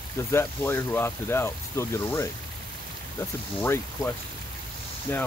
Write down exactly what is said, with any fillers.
does that player who opted out still get a ring? That's a great question.